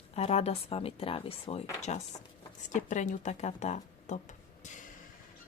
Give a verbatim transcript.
a rada s vami trávi svoj čas. Ste pre ňu taká tá top.